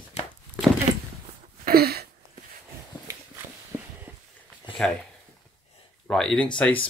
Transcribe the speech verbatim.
Okay. Right, you didn't say